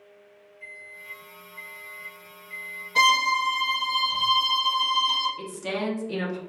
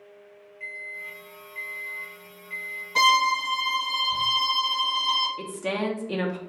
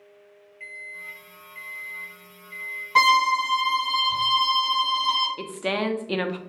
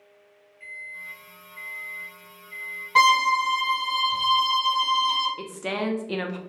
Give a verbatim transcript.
It stands in a